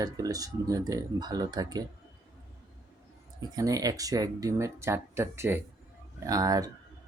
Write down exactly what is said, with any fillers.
Circulation যাতে ভালো থাকে। এখানে একশো এক ডিমের চারটা ট্রে আর